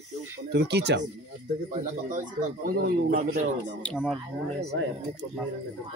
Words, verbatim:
তুমি কি চাও? আমার